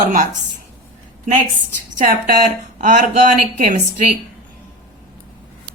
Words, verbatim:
marks. Next chapter, organic chemistry.